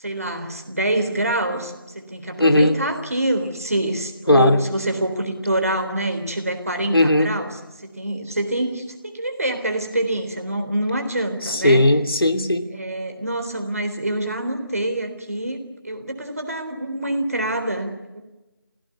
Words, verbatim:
sei lá, dez graus, você tem que aproveitar uhum. aquilo. Se, claro. se você for pro litoral, né, e tiver quarenta uhum. graus, você tem, você, tem, você tem que viver aquela experiência, não, não adianta, sim, né? Sim, sim, sim. É, nossa, mas eu já anotei aqui, eu, depois eu vou dar uma entrada